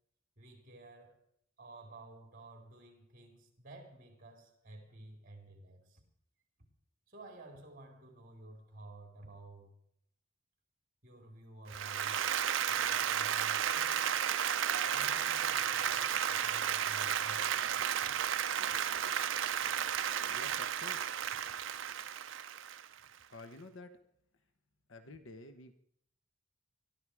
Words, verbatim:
We care about or doing things that make us happy and relax. So I also want to know your thought about your view about your childhood. So anything you want to add about your childhood life? Yes, of course. Uh, you know that every day we